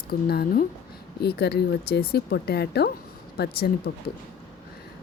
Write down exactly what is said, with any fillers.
చేసుకున్నాను. ఈ కర్రీ వచ్చేసి పొటాటో పచ్చని పప్పు.